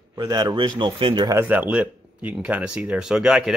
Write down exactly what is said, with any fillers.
where that original fender has that lip, you can kind of see there. So a guy could